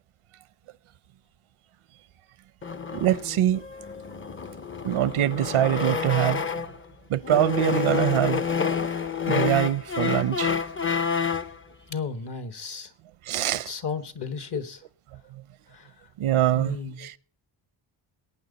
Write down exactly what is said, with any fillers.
Let's see. Not yet decided what to have, but probably I'm gonna have biryani for lunch. Oh, nice. That sounds delicious. Yeah, Me